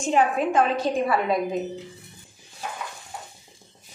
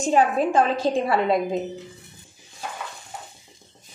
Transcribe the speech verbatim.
বেশি রাখবেন, তাহলে খেতে ভালো লাগবে।